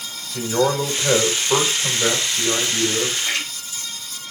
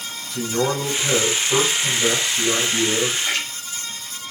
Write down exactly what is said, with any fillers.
Senor Lopez first comes back to the idea of